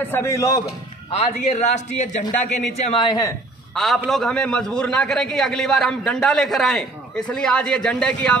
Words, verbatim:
सभी लोग आज ये राष्ट्रीय झंडा के नीचे हम आए हैं। आप लोग हमें मजबूर ना करें कि अगली बार हम डंडा लेकर आएं, इसलिए आज ये झंडे की